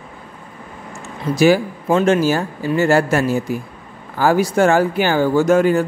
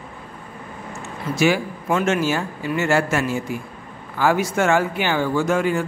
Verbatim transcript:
જે પૌંડન્યા એમની રાજધાની હતી. આ વિસ્તાર હાલ ક્યાં આવે? ગોદાવરી નદી